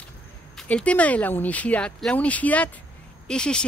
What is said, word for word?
El tema de la unicidad, la unicidad es ese